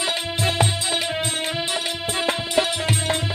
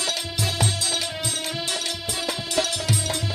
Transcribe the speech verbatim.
(no speech)